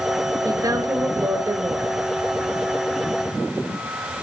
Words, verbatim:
The temple of Notre Dame.